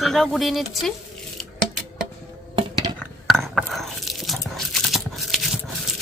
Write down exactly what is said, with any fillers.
নারকেলটাও গুঁড়িয়ে নিচ্ছি।